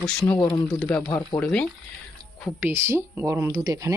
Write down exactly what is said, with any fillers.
উষ্ণ গরম দুধ ব্যবহার করবে, খুব বেশি গরম দুধ এখানে